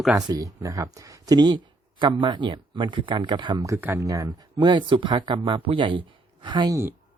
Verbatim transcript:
ทุกราศีนะครับทีนี้กรรมะเนี่ยมันคือการกระทำคือการงานเมื่อสุภกรรมะผู้ใหญ่ให้